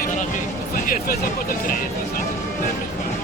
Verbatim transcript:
الفازة